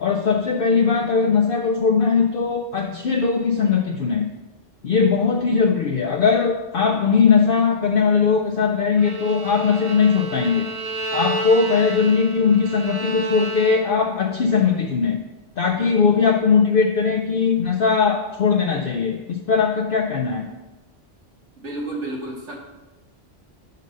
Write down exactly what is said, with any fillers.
और सबसे पहली बात, अगर नशा को छोड़ना है तो अच्छे लोगों की संगति चुनें, ये बहुत ही जरूरी है। अगर आप उन्हीं नशा करने वाले लोगों के साथ रहेंगे तो आप नशे को नहीं छोड़ पाएंगे। आपको पहले जरूरी है कि उनकी संगति को छोड़ के आप अच्छी संगति चुनें, ताकि वो भी आपको मोटिवेट करें कि नशा छोड़ देना चाहिए। इस पर आपका क्या कहना है? बिल्कुल बिल्कुल सक